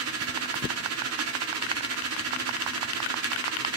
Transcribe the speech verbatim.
(no speech)